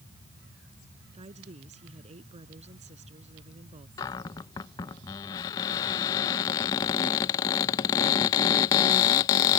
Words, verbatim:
Besides these, he had eight brothers and sisters living in Baltimore.